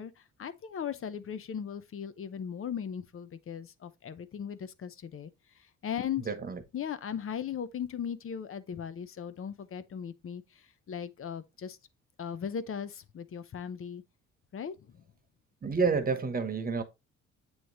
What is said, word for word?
I think our celebration will feel even more meaningful because of everything we discussed today. And Definitely. yeah, I'm highly hoping to meet you at Diwali. So don't forget to meet me. Like, uh, just uh, visit us with your family, right? Yeah, yeah, definitely, definitely. You can